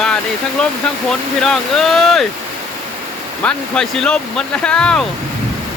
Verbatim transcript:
ป่านี่ทั้งลมทั้งฝนพี่น้องเอ้ยมันข่อยสิล่มมันแล้ว